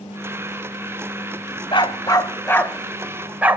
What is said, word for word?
(no speech)